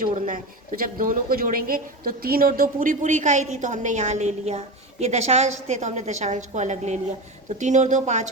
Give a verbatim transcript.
जोड़ना है। तो जब दोनों को जोड़ेंगे तो तीन और दो पूरी पूरी इकाई थी तो हमने यहाँ ले लिया, ये दशांश थे तो हमने दशांश को अलग ले लिया। तो तीन और दो पाँच